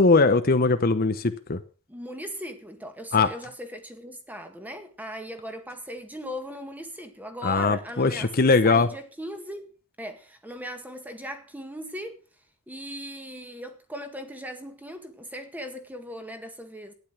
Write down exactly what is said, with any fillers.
Ou é, eu tenho uma que é pelo município? Município, então. Eu, sou, eu Ah, já sou efetivo no estado, né? Aí agora eu passei de novo no município. ah, Agora a poxa, que nomeação vai sair dia legal. quinze. É, a nomeação vai sair dia quinze. E eu, como eu tô em trigésimo quinto, certeza que eu vou, né, dessa vez